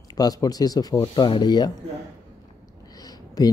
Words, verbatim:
Passport size photo add ചെയ്യുക.